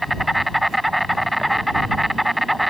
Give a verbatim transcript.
(no speech)